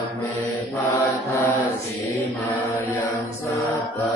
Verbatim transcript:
เม ปัทธสีมายังสัพพะ